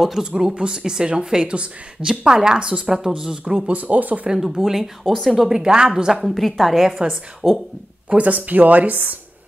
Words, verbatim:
outros grupos e sejam feitos de palhaços para todos os grupos, ou sofrendo bullying, ou sendo obrigados a cumprir tarefas ou coisas piores.